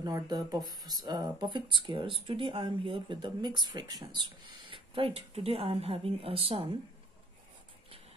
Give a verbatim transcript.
not the perf uh, perfect squares. Today I am here with the mixed fractions. Right, today I am having a sum